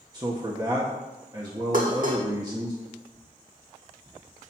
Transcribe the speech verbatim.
So for that, as well as other reasons,